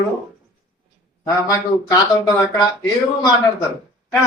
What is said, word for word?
మాకు ఖాతా ఉంటుంది అక్కడ ఏమో మాట్లాడతారు.